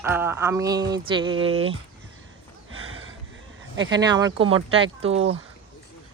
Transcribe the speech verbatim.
আমি যে এখানে আমার কোমরটা একটু